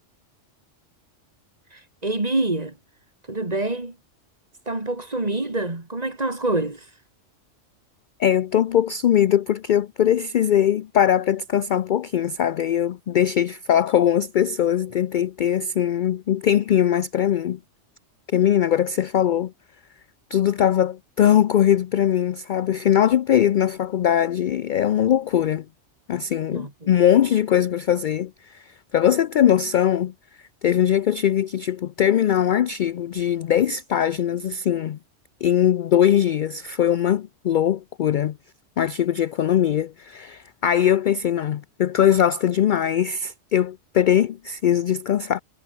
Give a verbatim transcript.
Ei, Bia, tudo bem? Você tá um pouco sumida? Como é que estão as coisas? É, eu tô um pouco sumida porque eu precisei parar pra descansar um pouquinho, sabe? Aí eu deixei de falar com algumas pessoas e tentei ter, assim, um tempinho mais pra mim. Porque, menina, agora que você falou, tudo tava tão corrido pra mim, sabe? Final de período na faculdade é uma loucura. Assim, Não. um monte de coisa pra fazer. Pra você ter noção, teve um dia que eu tive que, tipo, terminar um artigo de dez páginas, assim, em dois dias. Foi uma loucura. Um artigo de economia. Aí eu pensei, não, eu tô exausta demais, eu preciso descansar.